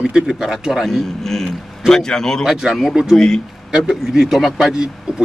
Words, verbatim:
comité préparatoire ani. Bajira Nodo. Bajira Nodo. Oui. Un peu uni Thomas Padi.